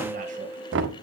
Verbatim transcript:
natural.